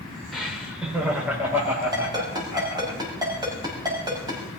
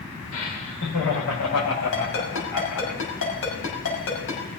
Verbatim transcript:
(no speech)